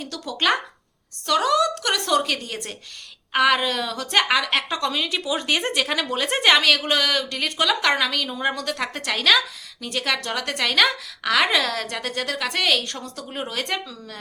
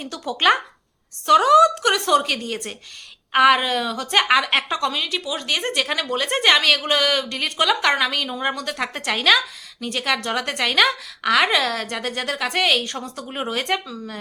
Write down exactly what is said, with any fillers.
কিন্তু ফোকলা সরত করে সরকে দিয়েছে। আর হচ্ছে আর একটা কমিউনিটি পোস্ট দিয়েছে যেখানে বলেছে যে আমি এগুলো ডিলিট করলাম কারণ আমি নোংরার মধ্যে থাকতে চাই না, নিজেকে আর জড়াতে চাই না, আর যাদের যাদের কাছে এই সমস্তগুলো রয়েছে